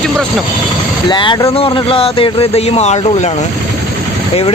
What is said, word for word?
ഏറ്റവും പ്രശ്നം ലാഡർ എന്ന് പറഞ്ഞിട്ടുള്ള തിയേറ്റർ ഇത് ഈ മാളുടെ ഉള്ളിലാണ്.